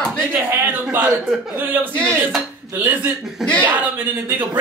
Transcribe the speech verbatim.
Nigga had him by the, you know, you ever seen yeah. the lizard? The lizard yeah. got him, and then the nigga